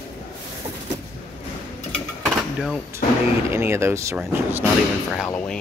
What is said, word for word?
Don't need any of those syringes, not even for Halloween.